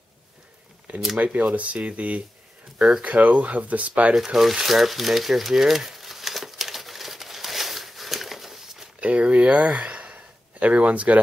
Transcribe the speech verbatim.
And you might be able to see the Urco of the Spyderco Sharp Maker here. There we are. Everyone's got a